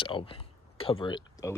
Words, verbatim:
I'll cover it. I'll